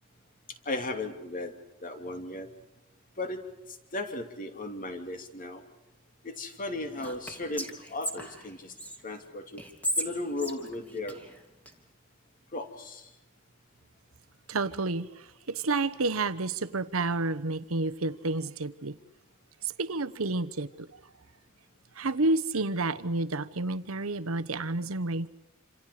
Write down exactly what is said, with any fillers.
I haven't read that one yet, but it's definitely on my list now. It's funny how Look certain into authors can just it. transport you to It's another world with their brilliant. prose. Totally. It's like they have this superpower of making you feel things deeply. Speaking of feeling deeply, have you seen that new documentary about the Amazon rain?